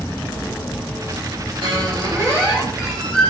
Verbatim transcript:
(no speech)